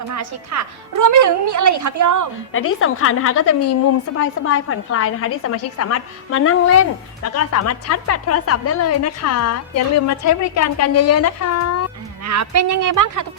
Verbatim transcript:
สมาชิกค่ะรวมไปถึงมีอะไรอีกคะพี่อ้อมและที่สำคัญนะคะก็จะมีมุมสบายๆผ่อนคลายนะคะที่สมาชิกสามารถมานั่งเล่นแล้วก็สามารถชาร์จแบตโทรศัพท์ได้เลยนะคะอย่าลืมมาใช้บริการกันเยอะๆนะคะนะคะเป็นยังไงบ้างคะทุก